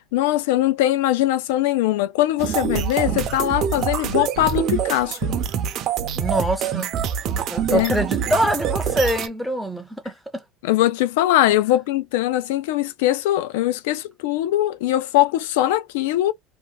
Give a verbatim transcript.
Nossa, eu não tenho imaginação nenhuma. Quando você vai ver, você tá lá fazendo igual Pablo Picasso. Nossa, eu tô É, acreditando em você, hein, Bruno? eu vou te falar, eu vou pintando assim que eu esqueço, eu esqueço tudo e eu foco só naquilo.